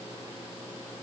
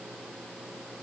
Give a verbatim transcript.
(no speech)